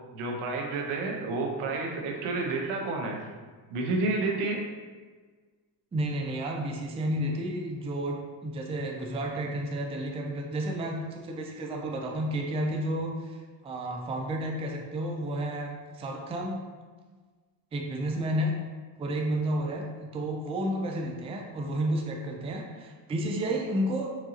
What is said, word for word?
जो प्राइज देते हैं वो प्राइज एक्चुअली देता कौन है? बीसीसीआई देती है। नहीं नहीं नहीं यार, बीसीसीआई नहीं देती। जो जैसे गुजरात टाइटंस है, दिल्ली कैपिटल्स, जैसे मैं सबसे बेसिक एग्जांपल बताता हूँ, केकेआर के जो फाउंडर टाइप कह सकते हो वो है शाहरुख खान, एक बिजनेसमैन है, और एक बंदा और है। तो वो उनको पैसे देते हैं और वही उनको सिलेक्ट करते हैं। बीसीसीआई उनको